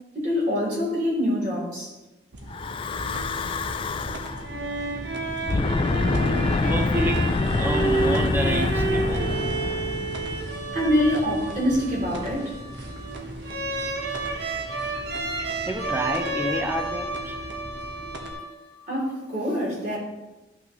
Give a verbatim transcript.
It will also create new jobs. Hopefully, um, more than I used to. I'm really optimistic about it. Have you tried A I art games? Of course, they're